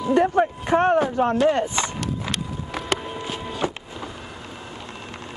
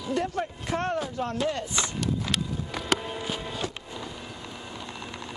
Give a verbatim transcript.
different colors on this.